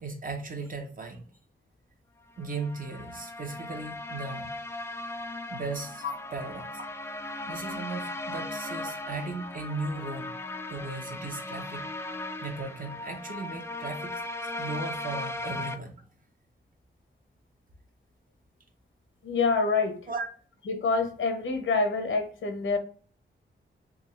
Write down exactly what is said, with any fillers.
is actually terrifying. Game theory, specifically the Best paradox. This is one of that says adding a new road to a city's traffic network can actually make traffic slower for everyone. Yeah, right. Because every driver acts in their